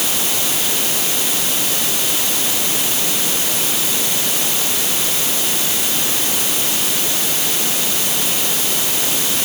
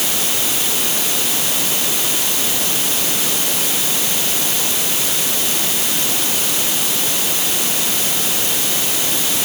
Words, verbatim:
(no speech)